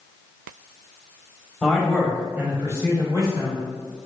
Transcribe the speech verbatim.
Hard work and the pursuit of wisdom